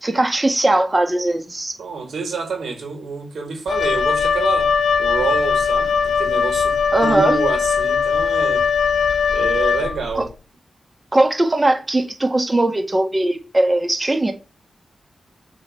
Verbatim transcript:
fica artificial quase às vezes. Pronto, exatamente. O, o que eu lhe falei. Eu gosto daquela raw, sabe? Aquele negócio Aham. cru assim, então é, é Co- legal. Como que tu, come... que, que tu costuma ouvir? Tu ouve é, streaming?